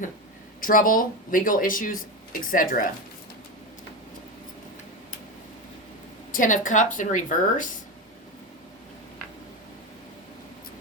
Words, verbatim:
trouble, legal issues, et cetera. Ten of Cups in reverse.